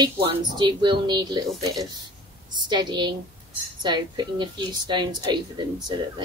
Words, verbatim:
Big ones do will need a little bit of steadying, so putting a few stones over them so that they